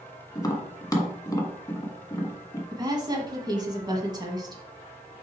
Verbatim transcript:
Prepare circular pieces of buttered toast.